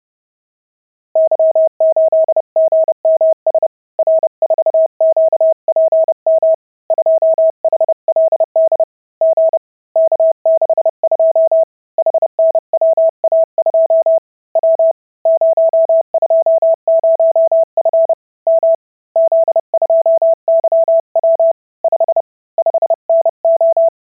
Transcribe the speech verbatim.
(no speech)